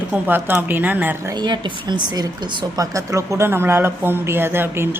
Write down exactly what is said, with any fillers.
இருக்கும் பார்த்தோம் அப்படின்னா நிறைய டிஃப்ரென்ஸ் இருக்குது. ஸோ பக்கத்தில் கூட நம்மளால் போக முடியாது அப்படின்ற